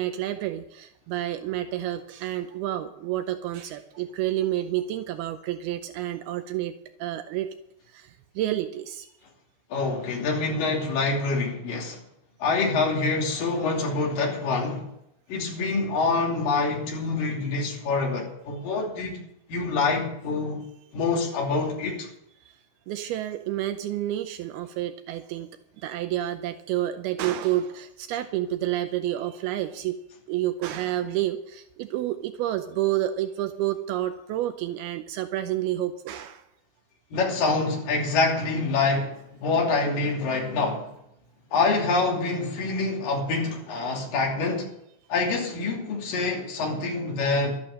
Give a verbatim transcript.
Night Library by Matehuk, and wow, what a concept! It really made me think about regrets and alternate uh, re- realities. Okay, the Midnight Library, yes. I have heard so much about that one. It's been on my to read list forever. What did you like mo- most about it? The sheer imagination of it, I think, the idea that co- that you could step into the library of lives you you could have lived, it wa- it was both it was both thought provoking and surprisingly hopeful. That sounds exactly like what I need right now. I have been feeling a bit uh, stagnant. I guess you could say something there